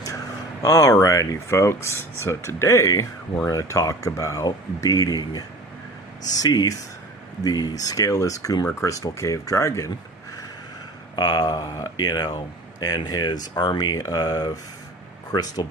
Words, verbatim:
Alrighty folks, so today we're going to talk about beating Seath, the Scaleless Coumer Crystal Cave Dragon, uh, you know, and his army of crystal